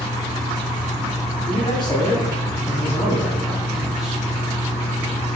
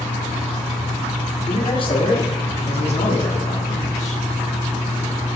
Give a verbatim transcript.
Do you have salary? And you know that.